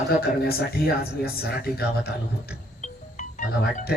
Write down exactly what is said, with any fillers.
करण्यासाठी आज मी या सराटी गावात आलो होतो. मला वाटतं